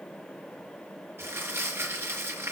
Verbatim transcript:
(no speech)